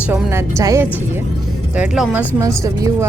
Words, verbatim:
સોમનાથ જઈએ છીએ તો એટલો મસ્ત મસ્ત વ્યૂ